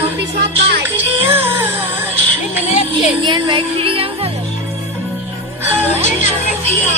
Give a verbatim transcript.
পিছন পাই এটা নিয়ে যাচ্ছে ডিএন বাইক ফ্রি গেম খেলে